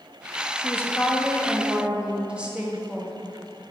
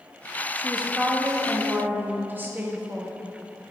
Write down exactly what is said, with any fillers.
She was proudly and guardedly disdainful.